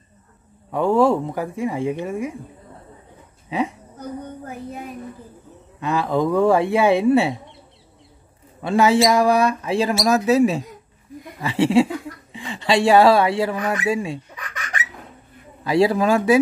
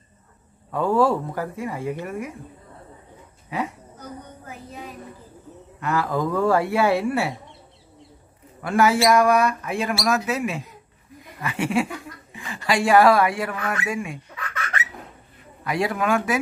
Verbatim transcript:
ඔව් ඔව් මොකද තියෙන අයියා කියලාද කියන්නේ? ඈ? ඔව් ඔව් අයියා එන්න කියලා. ආ ඔව් ඔව් අයියා එන්න. ඔන්න අයියා ආවා. අයියට මොනවද දෙන්නේ? අයියා ආවා. අයියට මොනවද දෙන්නේ? අයියට මොනවද දෙන්නේ?